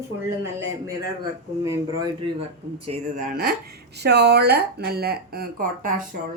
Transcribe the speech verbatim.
Full നല്ല mirror വർക്കും embroidery വർക്കും ചെയ്തതാണ്. ഷോള് നല്ല കോട്ട ഷോൾ